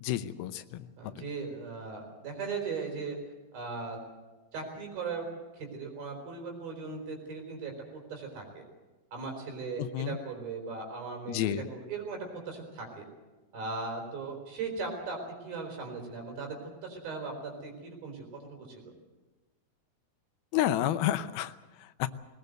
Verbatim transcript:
জি, জি বলছিলেন। আ বলেন। যে আ দেখা যায় যে এই যে আ চাকরি করার ক্ষেত্রে অ পরিবার-পরিজনদের থেকে কিন্তু একটা প্রত্যাশা থাকে। আমার ছেলে হু, হু। এটা করবে বা আমার মেয়ে জি। এটা করবে। এরকম একটা প্রত্যাশা থাকে। আ তো সেই চাপটা আপনি কিভাবে সামলেছেন? এবং তাদের প্রত্যাশাটা আপনার থেকে কিরকম ছিল? কতটুকু ছিল? না, আ